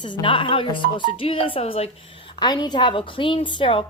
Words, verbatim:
this is not how you're supposed to do this. I was like, I need to have a clean, sterile